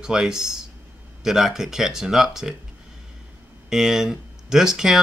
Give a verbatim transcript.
place that I could catch an uptick. And this candle